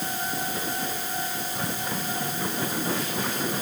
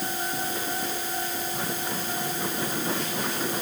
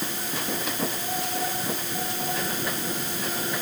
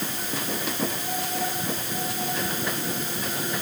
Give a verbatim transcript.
(no speech)